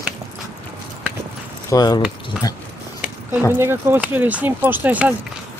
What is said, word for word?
To je... Kad bi nekako uspjeli s njim, pošto je sad